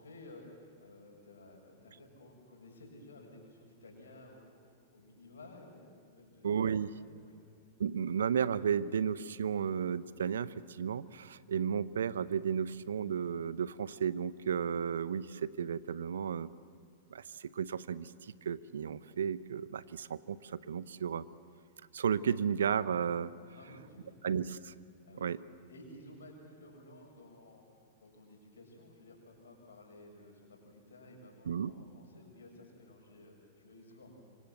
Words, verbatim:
Après, heu, la la chaîne qu'on connaissait déjà avec les Italiens et qui va, peut être très Oui. M m ma mère avait des notions, heu, d'italien effectivement et mon père avait des notions de de français donc heu, oui, c'était véritablement, heu, bah, ces connaissances linguistiques, heu, qui ont fait que, bah, qu'ils se rencontrent tout simplement sur, heu, sur le quai d'une gare, heu, Ah bah, oui, à Nice. Oui. et et ils ont maintenu leur langue dans dans ton éducation? Je veux dire, papa parlait, heu, napolitain et Mmh maman mh. français ou bien ça s'est mélangé, heu, avec le soir?